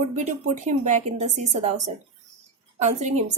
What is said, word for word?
would be to put him back in the sea, Sadao said, answering himself.